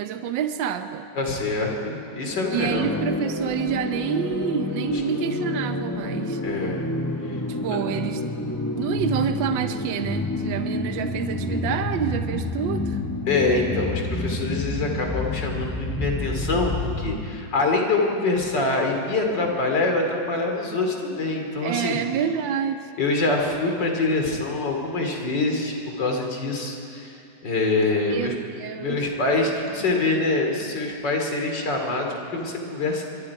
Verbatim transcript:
eu conversava. Tá certo. Isso era E aí os melhor. professores já nem, nem me questionavam mais. É. Tipo, eles não vão reclamar de quê, né? Se a menina já fez atividade, já fez tudo. É, então, os professores eles acabam chamando muito minha atenção, porque além de eu conversar e me atrapalhar, eu atrapalhava os outros também. Então, É assim, verdade. eu já fui para a direção algumas vezes por causa disso. É, Meu meus, Deus. meus pais, você vê, né? Seus pais serem chamados porque você conversa